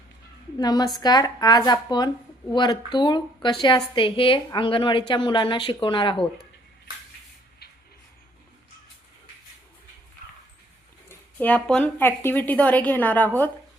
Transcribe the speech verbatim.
नमस्कार. आज आपण वर्तुळ कसे असते हे अंगणवाडीच्या मुलांना शिकवणार आहोत. हे आपण ॲक्टिव्हिटीद्वारे घेणार आहोत.